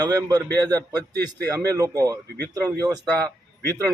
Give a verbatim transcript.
November બે હજાર પચીસથી અમે લોકો વિતરણ વ્યવસ્થા વિતરણ